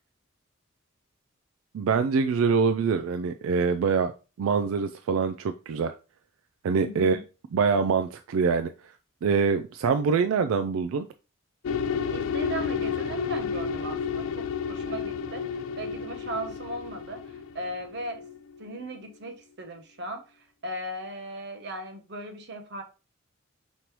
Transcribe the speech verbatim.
Bence güzel olabilir. Hani e, bayağı manzarası falan çok güzel. Hani e, bayağı mantıklı yani. E, sen burayı nereden buldun? Instagram ve gazeteden gördüm aslında. Çok hoşuma gitti ve gitme şansım olmadı. Ee, ve seninle gitmek istedim şu an. Ee, Yani böyle bir şey farklı